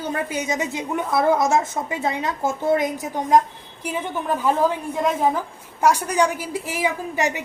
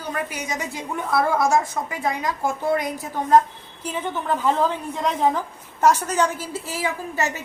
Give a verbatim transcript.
তোমরা পেয়ে যাবে, যেগুলো আরও আদার শপে জানি না কত রেঞ্জে তোমরা কিনেছো, তোমরা ভালোভাবে নিজেরাই জানো। তার সাথে যাবে কিন্তু এইরকম টাইপের